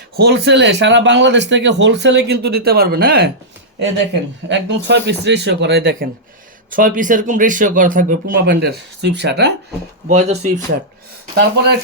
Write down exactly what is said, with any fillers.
হোলসেলে সারা বাংলাদেশ থেকে হোলসেলে কিন্তু নিতে পারবেন। হ্যাঁ এই দেখেন একদম ছয় পিস রেশিও করা, এই দেখেন ছয় পিস এরকম রেশিও করা থাকবে পুমা প্যান্টের সুইপ শার্ট। হ্যাঁ বয়েজের সুইপ শার্ট। তারপরে